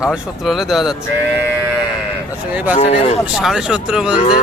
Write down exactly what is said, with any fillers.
সাড়ে সতেরো হলে দেওয়া যাচ্ছে। এই বাচ্চাটি সাড়ে সতেরো বলতে